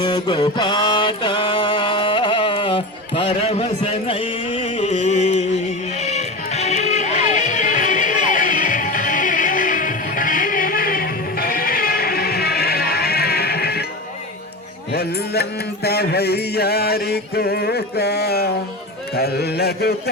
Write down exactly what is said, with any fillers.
పాట పరవశనై ఒళ్ళంత వయ్యారి కోక కళ్ళకు